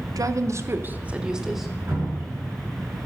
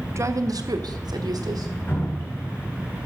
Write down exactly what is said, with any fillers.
"Driving the screws," said Eustace.